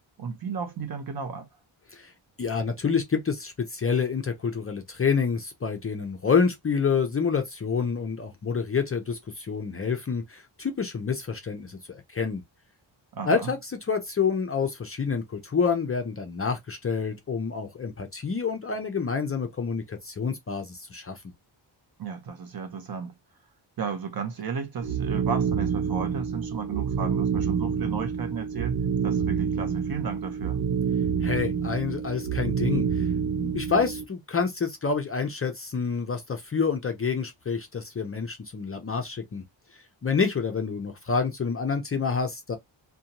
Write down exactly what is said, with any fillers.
Und wie laufen die dann genau ab? Ja, natürlich gibt es spezielle interkulturelle Trainings, bei denen Rollenspiele, Simulationen und auch moderierte Diskussionen helfen, typische Missverständnisse zu erkennen. Aha, Alltagssituationen aus verschiedenen Kulturen werden dann nachgestellt, um auch Empathie und eine gemeinsame Kommunikationsbasis zu schaffen. ja, das ist ja interessant. Ja, also ganz ehrlich, das, äh, war's dann erst mal für heute. Das sind schon mal genug Fragen. Du hast mir schon so viele Neuigkeiten erzählt. Das ist wirklich klasse. Vielen Dank dafür. Hey, ein, alles kein Ding. Ich weiß, du kannst jetzt, glaube ich, einschätzen, was dafür und dagegen spricht, dass wir Menschen zum La- Mars schicken. Wenn nicht oder wenn du noch Fragen zu einem anderen Thema hast,